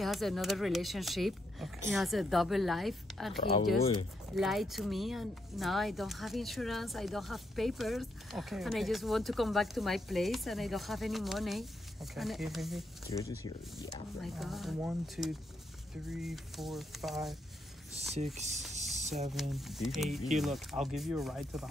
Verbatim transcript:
He has another relationship. Okay. He has a double life, and he Probably. just lied to me. And now I don't have insurance. I don't have papers. Okay. And okay. I just want to come back to my place, and I don't have any money. Okay. And here, here, here. Yours is here. Yeah. Oh my God. One, two, three, four, five, six, seven, eight. Here, look. I'll give you a ride to the